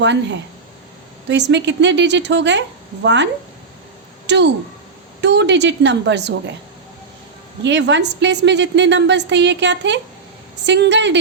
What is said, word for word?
One है, तो इसमें कितने डिजिट हो गए? One, to, two digit numbers हो गए। ये वंस प्लेस में जितने नंबर्स थे ये क्या थे? सिंगल